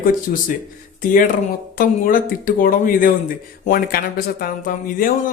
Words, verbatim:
వచ్చి చూసి థియేటర్ మొత్తం కూడా తిట్టుకోవడం ఇదే ఉంది. వాడిని కనిపిస్తే తంతాం ఇదే ఉంది.